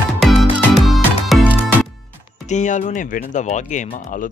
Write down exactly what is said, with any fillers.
ඉතින් යාළුවනේ වෙනදා වගේම අලුත්